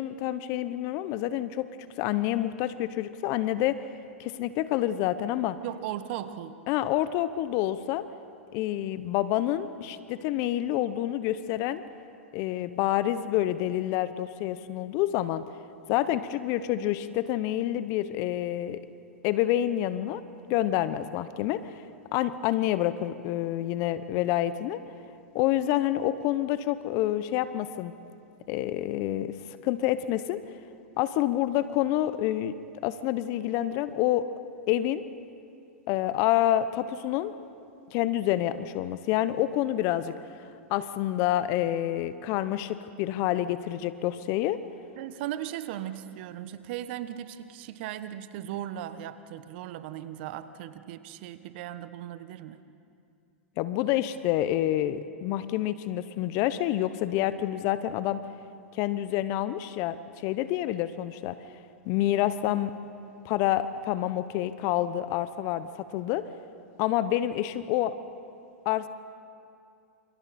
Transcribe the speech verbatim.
tam şeyini bilmiyorum ama zaten çok küçükse, anneye muhtaç bir çocuksa anne de kesinlikle kalır zaten ama. Yok, ortaokul. Ha, ortaokulda olsa e, babanın şiddete meyilli olduğunu gösteren e, bariz böyle deliller dosyaya sunulduğu zaman zaten küçük bir çocuğu şiddete meyilli bir e, ebeveyn yanına göndermez mahkeme. An- anneye bırakır e, yine velayetini. O yüzden hani o konuda çok e, şey yapmasın, e, sıkıntı etmesin. Asıl burada konu e, aslında bizi ilgilendiren o evin e, a, tapusunun kendi üzerine yapmış olması. Yani o konu birazcık aslında e, karmaşık bir hale getirecek dosyayı. Sana bir şey sormak istiyorum. İşte teyzem gidip şikayet edip işte zorla yaptırdı, zorla bana imza attırdı diye bir şey, bir beyanda bulunabilir mi? Ya bu da işte e, mahkeme içinde sunacağı şey. Yoksa diğer türlü zaten adam kendi üzerine almış ya, şey de diyebilir sonuçta. Mirastan para tamam okey kaldı, arsa vardı satıldı. Ama benim eşim o arsa